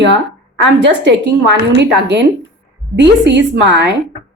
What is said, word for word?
Here I am just taking one unit again. This is my